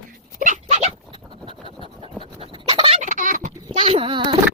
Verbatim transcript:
Come here.